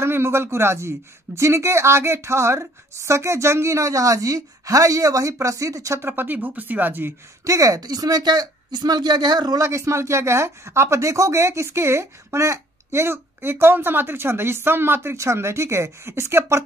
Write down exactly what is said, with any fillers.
में मुगल कुराजी, जिनके आगे ठहर सके जंगी न जहाजी, है ये वही प्रसिद्ध छत्रपति भूप शिवाजी। ठीक है, तो इसमें क्या इस्तेमाल किया गया है, रोला का इस्तेमाल किया गया है। आप देखोगे कि इसके माने ये जो ये कौन सा मात्रिक छंद है, ये सम मात्रिक छंद है। ठीक है, इसके